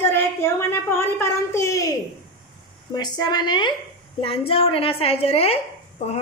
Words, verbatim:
क्यों माने पहरी पारंती मत्स्य माने लांजा उड़ना साहाय्य